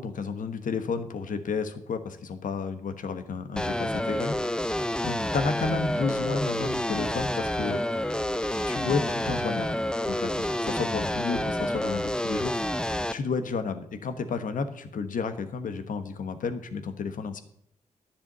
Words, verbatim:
donc elles ont besoin du téléphone pour G P S ou quoi, parce qu'ils ont pas une voiture avec un un G P S intégré. Tu as quand même besoin du téléphone parce que tu dois être tout le temps joignable. En fait, que ce soit pour le boulot, que ce soit dans la vie de tous les jours, tu dois être joignable et quand tu es pas joignable, tu peux le dire à quelqu'un: «Beh, j'ai pas envie qu'on m'appelle» ou tu mets ton téléphone en si